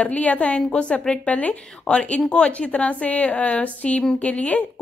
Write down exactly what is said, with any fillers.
कर लिया था इनको सेपरेट पहले, और इनको अच्छी तरह से स्टीम के लिए